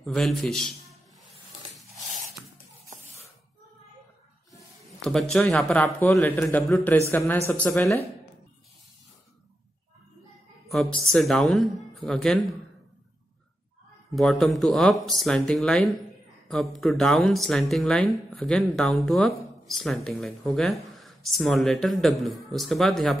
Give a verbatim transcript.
Whale fish. तो बच्चों यहां पर आपको लेटर डब्ल्यू ट्रेस करना है। सबसे पहले अप से down, again bottom to up slanting line, up to down slanting line, again down to up slanting line. हो गया स्मॉल लेटर डब्ल्यू। उसके बाद यहाँ पर